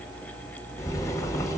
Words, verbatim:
(no speech)